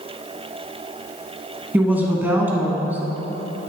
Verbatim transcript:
He was without one.